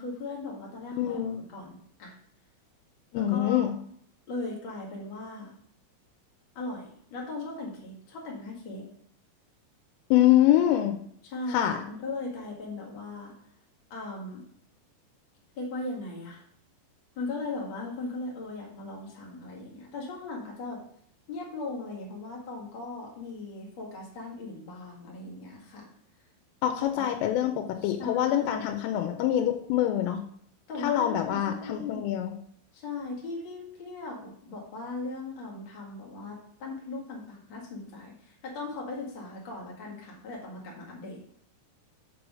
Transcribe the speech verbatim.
คือเพื่อนบอกว่าตอนแรกเขาอยู่กันก่อนอ่ะแล้วก็เลยกลายเป็นว่าอร่อยแล้วตองชอบแต่งเค้กชอบแต่งหน้าเค้กอืมใช่ค่ะก็เลยกลายเป็นแบบว่าอ่าเรียกว่ายังไงอะมันก็เลยแบบว่าคนก็เลยเอออยากมาลองสั่งอะไรอย่างเงี้ยแต่ช่วงหลังอาจจะเงียบลงอะไรอย่างเงี้ยเพราะว่าตองก็มีโฟกัสด้านอื่นบ้างอะไรอย่างเงี้ยค่ะออกเข้าใจเป็นเรื่องปกติเพราะว่าเรื่องการทำขนมมันต้องมีลูกมือเนาะถ้าเราแบบว่าทำคนเดียวใช่ที่ที่ที่เราบอกว่าเรื่องเอ่อทำแบบว่าปั้นรูปต่างๆน่าสนใจแต่ต้องขอไปศึกษาก่อนละกันค่ะก็เดี๋ยวต้องมากลับมาอัปเดต